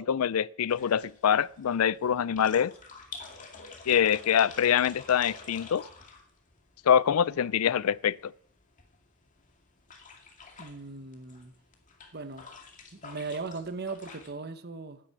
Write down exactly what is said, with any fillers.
como el de estilo Jurassic Park, donde hay puros animales que, que previamente estaban extintos. ¿Cómo te sentirías al respecto? Mm, bueno, me daría bastante miedo porque todos esos